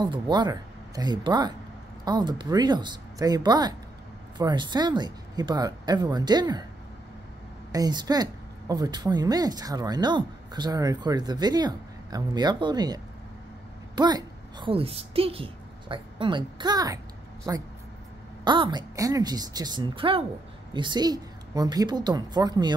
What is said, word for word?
all the water that he bought, all the burritos that he bought for his family. He bought everyone dinner. And he spent over twenty minutes. How do I know? Because I recorded the video. I'm going to be uploading it. But, holy stinky. Like, oh my God. Like, oh, my energy is just incredible. You see, when people don't fork me